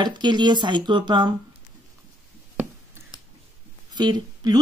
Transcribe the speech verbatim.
अर्थ के लिए साइक्लोप्राम, फिर